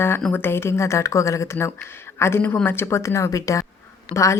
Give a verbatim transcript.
నువ్వు ధైర్యంగా దాటుకోగలుగుతున్నావు. అది నువ్వు మర్చిపోతున్నావు బిడ్డ. బాలు